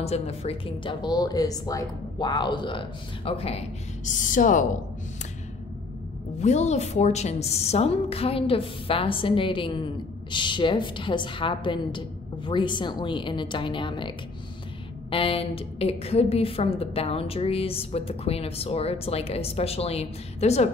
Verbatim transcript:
and the freaking devil is like, wowza. Okay, so Wheel of Fortune, some kind of fascinating shift has happened recently in a dynamic. And it could be from the boundaries with the Queen of Swords, like especially, there's a